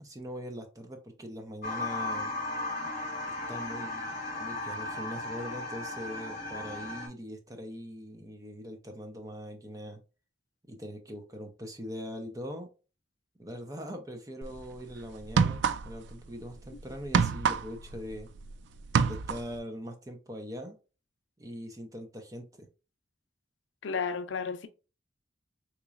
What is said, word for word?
Así no voy en las tardes porque en las mañanas está muy, muy lleno el gimnasio, la verdad. Entonces, para ir y estar ahí y ir alternando máquinas y tener que buscar un peso ideal y todo, la verdad prefiero ir en la mañana, me levanto un poquito más temprano y así aprovecho de, de estar más tiempo allá y sin tanta gente. Claro, claro, sí.